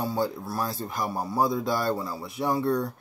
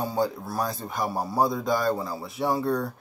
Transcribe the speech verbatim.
Somewhat reminds me of how my mother died when I was younger.